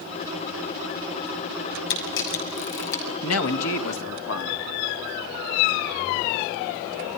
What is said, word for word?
No, indeed, was the reply.